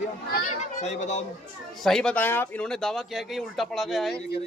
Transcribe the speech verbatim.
सही बताओ, सही बताएं आप। इन्होंने दावा किया है कि ये उल्टा पड़ा गया है।